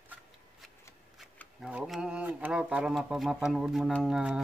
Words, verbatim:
Uh, ano, para map mapanood mo ng uh,